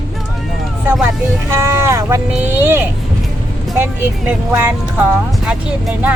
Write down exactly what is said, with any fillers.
สวัสดีค่ะวันนี้เป็นอีกหนึ่งวันของอาชีพในหน้า